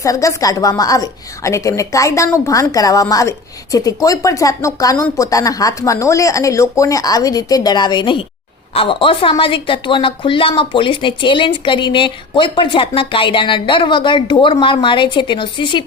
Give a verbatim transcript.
સરઘસ કાઢવામાં આવે અને તેમને કાયદાનું ભાન કરાવવામાં આવે, જેથી કોઈ પણ જાતનો કાનૂન પોતાના હાથમાં ન લે અને લોકોને આવી રીતે ડરાવે નહીં. આવા અસામાજિક તત્વોના ખુલ્લામાં પોલીસને ચેલેન્જ કરીને કોઈ પણ જાતના કાયદાના ડર વગર ઢોર માર મારે છે તેનો સીસી